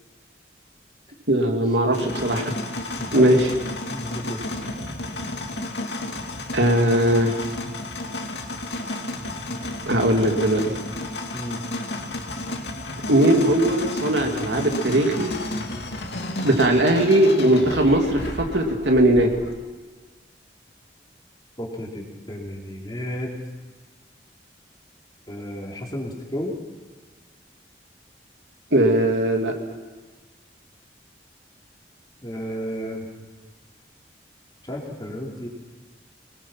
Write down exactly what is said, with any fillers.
لا ما اعرفش بصراحة. ماشي. آه هقول لك انا. مين هو صانع الالعاب التاريخي بتاع الاهلي ومنتخب مصر في فترة الثمانينات؟ فترة الثمانينات. آه، حسن مستكاوي. آه لا. آه، مش عارف القنوات دي.